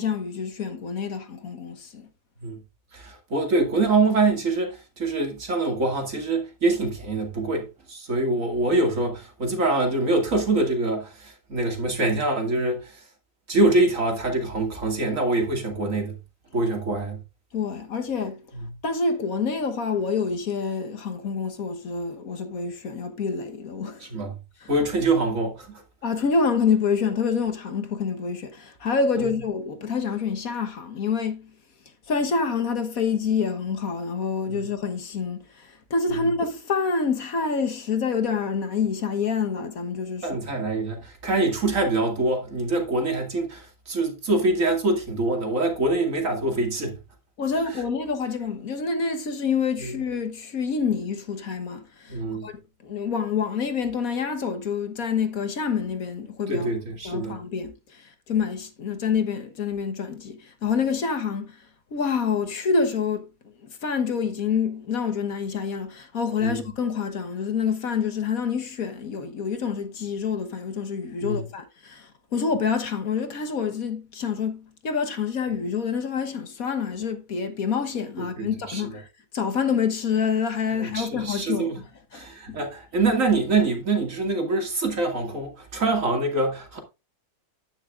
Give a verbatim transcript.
向于就是选国内的航空公司。嗯，不过对国内航空发现其实就是像那种国航其实也挺便宜的，不贵，所以我我有时候我基本上就是没有特殊的这个那个什么选项，就是只有这一条它这个航航线，那我也会选国内的，不会选国外的。对，而且但是国内的话，我有一些航空公司我是我是不会选，要避雷的。我是吗？不会春秋航空啊，春秋航空肯定不会选，特别是那种长途肯定不会选。还有一个就是我我不太想选厦航，因为虽然厦航它的飞机也很好，然后就是很新，但是它那个饭菜实在有点难以下咽了。咱们就是说饭菜难以下，看来你出差比较多，你在国内还经就坐飞机还坐挺多的，我在国内没咋坐飞机。我在国内的话，基本就是那那次是因为去去印尼出差嘛，嗯，我往往那边东南亚走，就在那个厦门那边会比较对对对比较方便，就买那在那边在那边转机，然后那个厦航，哇，我去的时候饭就已经让我觉得难以下咽了，然后回来的时候更夸张，就是那个饭就是他让你选，有有一种是鸡肉的饭，有一种是鱼肉的饭，我说我不要尝，我就开始我是想说。要不要尝试一下鱼肉的？那时候还想算了，还是别别冒险啊！别人早上早饭都没吃，还还要飞好久。哎，那那你那你那你就是那个不是四川航空川航那个航